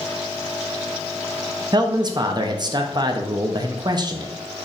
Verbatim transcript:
Feldman's father had stuck by the rule but had questioned it.